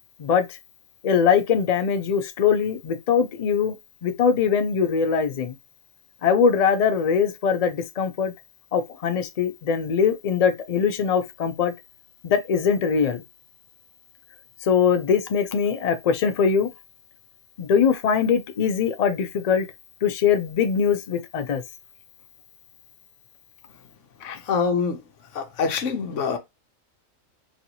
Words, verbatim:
but a like can damage you slowly without you without even you realizing. I would rather race for the discomfort of honesty than live in that illusion of comfort that isn't real. So this makes me a question for you. Do you find it easy or difficult to share big news with others? Um, uh, actually, uh,